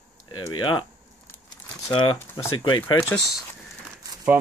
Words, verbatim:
There we are. So that's a great purchase.